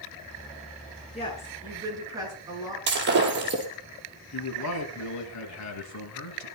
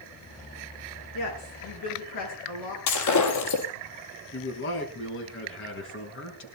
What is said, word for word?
Yes, you've been depressed a lot. You would like Millie had had it from her.